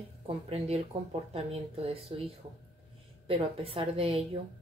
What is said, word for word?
comprendió el comportamiento de su hijo, pero a pesar de ello,